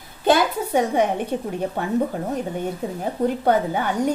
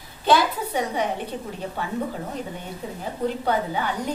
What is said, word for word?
Cancer செல்கள் அழிக்கக்கூடிய பண்புகளும் இதில் இருக்குதுங்க. குறிப்பாக இதில் அல்லி